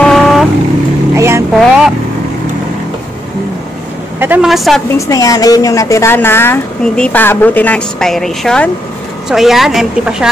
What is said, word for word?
Ayan po. Ito mga soft drinks na yan, ayan yung natira na hindi pa abutin ng expiration. So, ayan, empty pa siya.